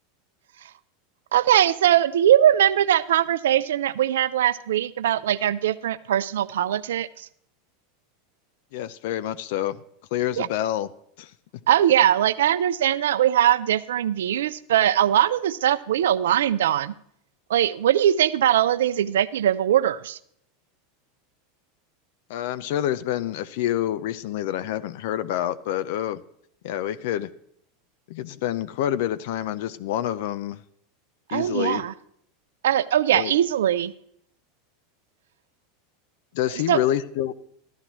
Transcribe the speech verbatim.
Okay, so do you remember that conversation that we had last week about like our different personal politics? Yes, very much so. Clear as a Yeah. bell. Oh yeah, like I understand that we have differing views, but a lot of the stuff we aligned on. Like, what do you think about all of these executive orders? I'm sure there's been a few recently that I haven't heard about, but oh, yeah, we could we could spend quite a bit of time on just one of them Oh easily. yeah. Uh, oh yeah, So, easily. does he So really still